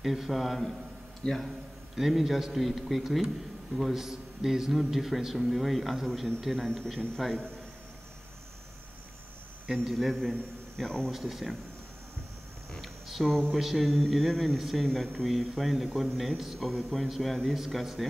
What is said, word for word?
if um, yeah, let me just do it quickly because there is no difference from the way you answer question ten and question five and eleven. They are almost the same. So question eleven is saying that we find the coordinates of the points where this cuts them.